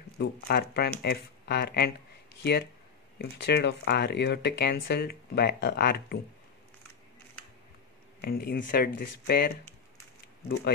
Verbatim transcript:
do r prime f r, and here instead of r you have to cancel by uh, r two, and insert this pair, do a